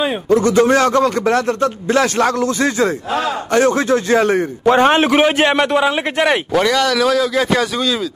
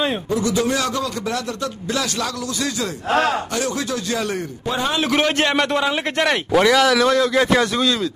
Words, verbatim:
wargudoomiyaha gobolka banaadir dad bilaash lacag lagu sii jiray ayuu ka joojiyaa la yiri war haan lagu roojiyay ama waran la ka jaray waryaada nimayo geedkaas ugu yimid